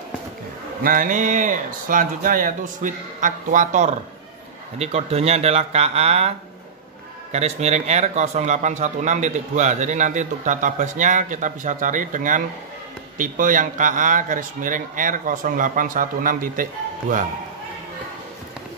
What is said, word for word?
Nah, ini selanjutnya yaitu switch aktuator. Jadi kodenya adalah K A garis miring R nol delapan satu enam titik dua. Jadi nanti untuk database-nya kita bisa cari dengan tipe yang K A garis miring R nol delapan satu enam titik dua.